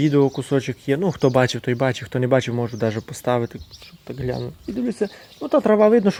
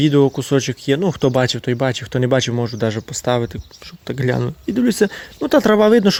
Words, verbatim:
Відео кусочок є, ну хто бачив, той бачив, хто не бачив, можу навіть поставити, щоб так глянули. І дивлюся, ну та трава видно, що